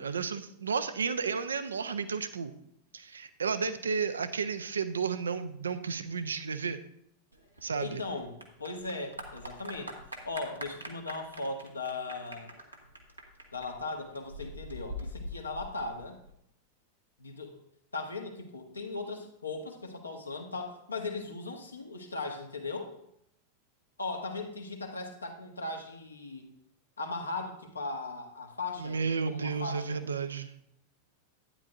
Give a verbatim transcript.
Ela deve ser, nossa, e ela, ela é enorme, então, tipo, ela deve ter aquele fedor não, não possível de descrever, sabe? Então, pois é, exatamente. Ó, deixa eu te mandar uma foto da, da latada pra você entender, ó. Isso aqui é da latada. De, tá vendo? Tipo, tem outras roupas que o pessoal tá usando, tá, mas eles usam sim os trajes, entendeu? Ó, tá vendo? Tem gente atrás que tá com um traje amarrado, tipo a, a faixa. Meu Deus, faixa. É verdade.